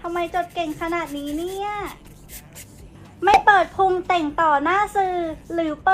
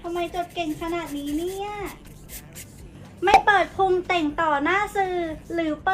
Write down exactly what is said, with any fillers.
ทำไมจดเก่งขนาดนี้เนี่ยไม่เปิดพุงแต่งต่อหน้าสื่อหรือ